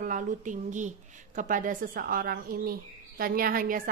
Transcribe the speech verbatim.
terlalu tinggi kepada seseorang ini. Dan hanya